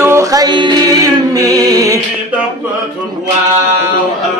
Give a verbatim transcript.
خير مني